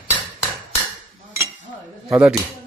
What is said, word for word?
打打底。